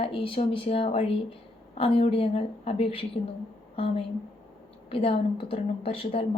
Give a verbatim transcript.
ഈശോ മിശിഹ വഴി അങ്ങയോട് ഞങ്ങൾ അപേക്ഷിക്കുന്നു. ആമേൻ. പിതാവിനും പുത്രനും പരിശുദ്ധാത്മാവിനും